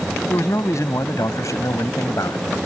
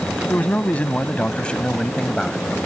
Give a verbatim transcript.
There was no reason why the doctor should know anything about it.